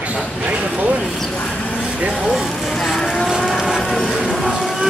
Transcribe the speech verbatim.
Đấy, nó thối. Để thối.